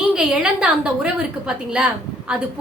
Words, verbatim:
நீங்க இழந்த அந்த உறவு இருக்கு பாத்தீங்களா, அது